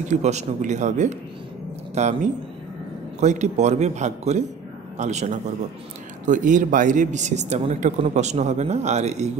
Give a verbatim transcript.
কি প্রশ্নগুলি হবে তা আমি কয়েকটি পর্বে ভাগ করে আলোচনা করব। তো এর বাইরে বিশেষ তেমন একটা কোনো প্রশ্ন হবে না, আর এইগুলো